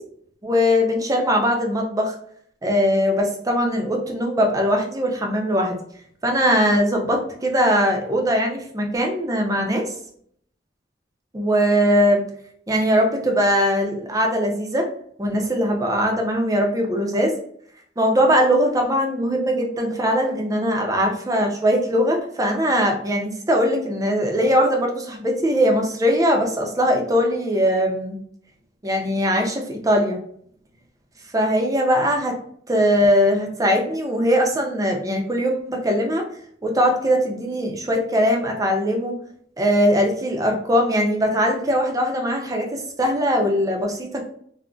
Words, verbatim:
وبنشار مع بعض المطبخ. آه، بس طبعا اوضه النوم ببقى لوحدي والحمام لوحدي. فانا ظبطت كده اوضه يعني في مكان مع ناس، و يعني يا رب تبقى القعده لذيذه، والناس اللي هبقى قاعده معاهم يا رب يبقوا لذاذ. موضوع بقى اللغه طبعا مهمه جدا فعلا، ان انا ابقى عارفه شويه لغه. فانا يعني نسيت اقولك ان ليا واحده برضو صاحبتي هي مصريه بس اصلها ايطالي، آم، يعني عايشه في ايطاليا. فهي بقى هت هتساعدني، وهي اصلا يعني كل يوم بكلمها وتقعد كده تديني شوية كلام اتعلمه. آه، قالت لي الارقام، يعني بتعلم كده واحدة واحدة معاها الحاجات السهلة والبسيطة